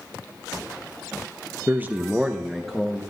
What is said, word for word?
Thursday morning, I called